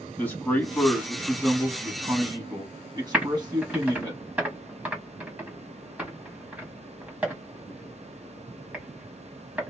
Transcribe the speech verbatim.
This great bird, which resembles the common eagle, expressed the opinion that